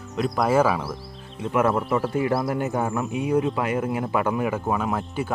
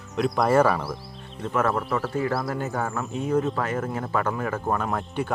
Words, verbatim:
ഒരു പയറാണത്. ഇതിപ്പോൾ റബ്ബർ തോട്ടത്തിൽ ഇടാൻ തന്നെ കാരണം ഈ ഒരു പയർ ഇങ്ങനെ പടർന്ന് കിടക്കുവാണ്. മറ്റ്